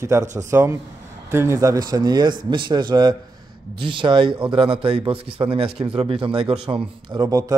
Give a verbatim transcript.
tarcze są, tylnie zawieszenie jest. Myślę, że dzisiaj od rana tutaj Boski z panem Jaśkiem zrobili tą najgorszą robotę.